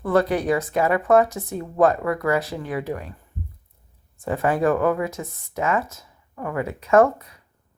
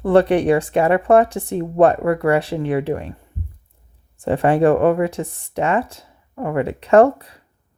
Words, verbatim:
look at your scatter plot to see what regression you're doing. So if I go over to Stat, over to Calc,